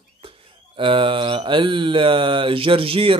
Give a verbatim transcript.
الجرجير